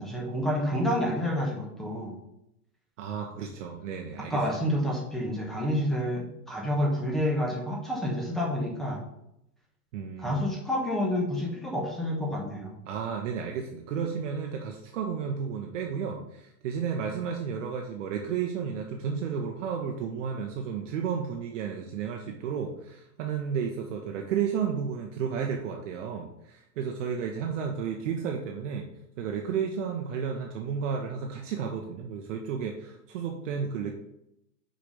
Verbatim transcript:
사실 공간이 강당 양태를 가지고 또 아 그렇죠. 네네. 아까 알겠습니다. 말씀드렸다시피 인제 강의실을 가벽을 분리해 가지고 합쳐서 인제 쓰다 보니까 가수 음. 축하 공연은 굳이 필요가 없을 것 같네요. 아 네네 알겠습니다. 그러시면은 일단 가수 축하 공연 부분은 빼고요. 대신에 말씀하신 여러 가지 뭐 레크레이션이나 좀 전체적으로 화합을 도모하면서 좀 즐거운 분위기 안에서 진행할 수 있도록 하는 데 있어서 저 레크레이션 부분에 들어가야 될 것 같아요. 그래서 저희가 이제 항상 저희 기획사이기 때문에 저희가 레크레이션 관련한 전문가를 항상 같이 가거든요. 그래서 저희 쪽에 소속된 그 레